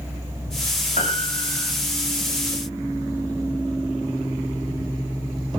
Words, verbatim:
(no speech)